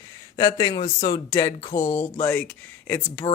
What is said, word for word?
That thing was so dead cold, like, it's